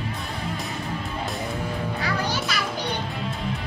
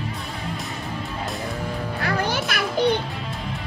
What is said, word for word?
Halo. Awalnya cantik.